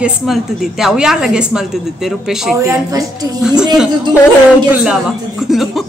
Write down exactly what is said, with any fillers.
guess ಮಲ್ತದಿತ್ತೆ ಅವು ಯಾಲ guess ಮಲ್ತದಿತ್ತೆ Rupesh Shetty ಅವನ್ first ಹೀರೆ ಕುಲ್ಲಾವ